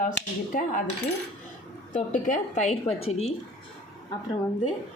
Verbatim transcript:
செஞ்சுருக்கேன். அதுக்கு தொட்டுக்க தயிர் பச்சடி, அப்புறம் வந்து